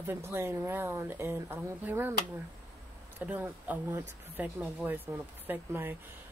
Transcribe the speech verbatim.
I've been playing around, and I don't want to play around no more. I don't. I want to perfect my voice. I want to perfect my